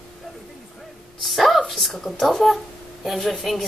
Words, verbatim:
Co? Wszystko gotowe? Everything is